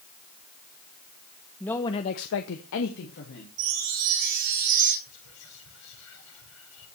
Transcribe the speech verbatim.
No one had expected anything from him.